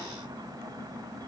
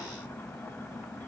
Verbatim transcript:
(no speech)